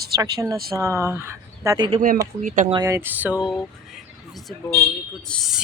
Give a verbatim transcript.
Construction na sa dati di mo yan makikita ngayon. It's so visible. You could see